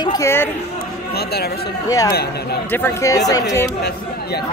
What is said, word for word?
Same kid? Not that Everson? Yeah. No, no, no. Different kid, same kid, team? That's, yeah.